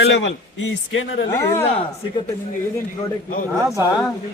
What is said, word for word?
ಈ ಸ್ಕ್ಯಾನರ್ ಅಲ್ಲಿ ಎಲ್ಲ ಸಿಗುತ್ತೆ ನಿಮಗೆ ಏನೇನು ಪ್ರಾಡಕ್ಟ್